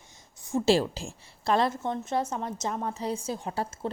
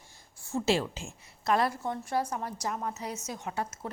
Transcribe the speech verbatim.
ফুটে ওঠে। Colour contrast আমার যা মাথায় এসে হঠাৎ করে